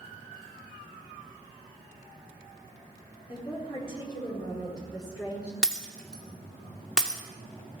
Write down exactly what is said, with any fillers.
At one particular moment, the strange